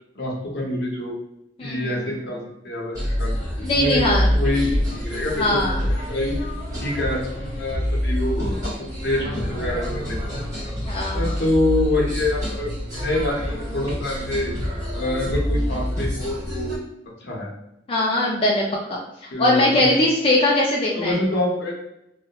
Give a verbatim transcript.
रास्तों का नॉलेज हो कि ऐसे निकाल सकते हैं या वैसे निकाल सकते हैं, नहीं, नहीं, इसमें हाँ। कोई वो नहीं रहेगा। देखो हाँ। ड्राइविंग ठीक है, अ, सभी को रेस वगैरह में लेना चाहते हैं। हाँ। तो वही है, आप नए रास्तों में थोड़ा-सा ऐसे अ, अगर कोई पाथवे हो तो अच्छा है। हाँ, हाँ, डन है पक्का। फिर और मैं कह रही थी स्टे का कैसे तो देखना है? वैसे तो आप गए